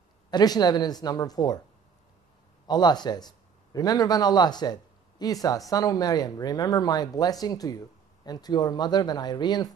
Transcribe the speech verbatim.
Additional evidence number four. Allah says, remember when Allah said, Isa, son of Maryam, remember my blessing to you and to your mother when I reinforced